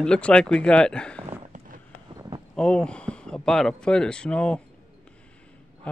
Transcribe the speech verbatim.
It looks like we got, oh, about a foot of snow